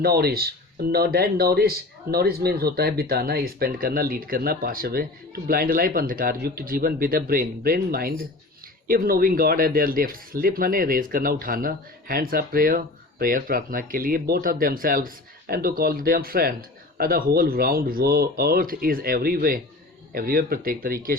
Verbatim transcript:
nourish, dad nourish, nourish means होता है बिताना, स्पेंड करना, लीड करना, pass away, to blind life अंधकार युक्त जीवन, with the brain, brain mind, if नोविंग God eight there lift, lift माने रेज करना, उठाना, हैंड्स अप प्रेयर, प्रेयर प्रार्थना के लिए, both of themselves and to call them friend, the whole round वो earth is every way, everywhere प्रत्येक तरीके